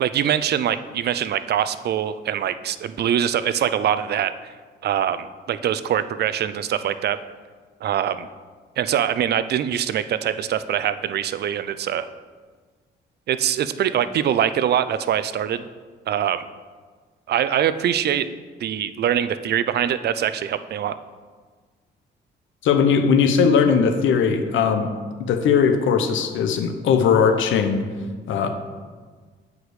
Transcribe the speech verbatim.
like you mentioned, like you mentioned like gospel and like blues and stuff. It's like a lot of that, um, like those chord progressions and stuff like that. Um, and so, I mean, I didn't used to make that type of stuff, but I have been recently, and it's uh, it's it's pretty like people like it a lot. That's why I started. Um, I, I appreciate the learning the theory behind it. That's actually helped me a lot. So when you when you say learning the theory, um, the theory, of course, is is an overarching uh,